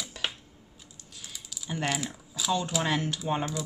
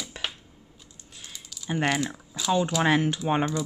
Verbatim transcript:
And then hold one end while I rub